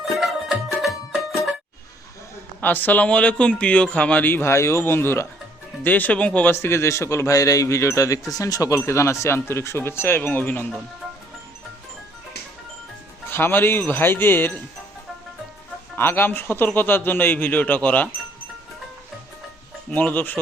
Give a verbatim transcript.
আসসালামু আলাইকুম প্রিয় খামারি ভাই ও বন্ধুরা, দেশ এবং প্রবাস থেকে যে সকল ভাইরা এই ভিডিওটা দেখতেছেন সকলকে জানাচ্ছি আন্তরিক শুভেচ্ছা এবং অভিনন্দন। খামারি ভাইদের আগাম সতর্কতার জন্য এই ভিডিওটা করা। মনোযোগ